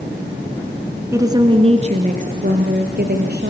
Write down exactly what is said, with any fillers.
It is only nature makes splendor, giving